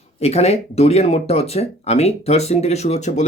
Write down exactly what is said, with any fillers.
এখানে ডোরিয়ান মোডটা হচ্ছে আমি থার্ড স্ট্রিং থেকে শুরু হচ্ছে বলে